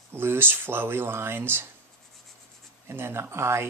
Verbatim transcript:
loose, flowy lines. And then the eye